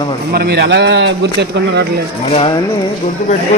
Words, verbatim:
మరి మీరు ఎలా గుర్తెట్టుకున్నారు అట్లే? మరి అవన్నీ గుర్తు పెట్టుకుని